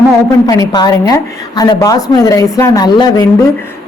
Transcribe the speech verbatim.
Open பண்ணி பாருங்கள். அந்த பாஸ்மதி ரைஸ்லாம் நல்லா வெந்து